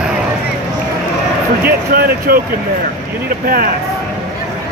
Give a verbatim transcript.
Forget trying to choke him there. You need a pass.